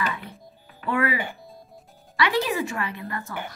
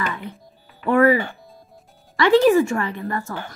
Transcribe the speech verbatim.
Or, I think he's a dragon, that's all.